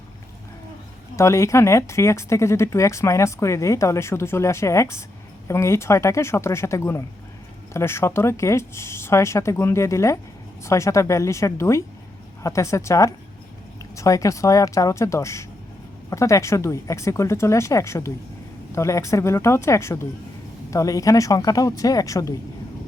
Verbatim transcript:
তাহলে এখানে three x থেকে যদি টু এক্স মাইনাস করে দিই তাহলে শুধু চলে আসে এক্স এবং এই ছয়টাকে সতেরোর সাথে গুণন। তাহলে সতেরোকে ছয়ের সাথে গুণ দিয়ে দিলে ছয় সাথে বিয়াল্লিশের দুই, হাতে আছে চার, ছয়কে ছয় আর চার হচ্ছে দশ, অর্থাৎ একশো দুই। এক্স ইকুয়াল টু চলে আসে একশো দুই। তাহলে এক্সের ভ্যালুটা হচ্ছে একশো দুই। তাহলে এখানে সংখ্যাটা হচ্ছে একশো দুই,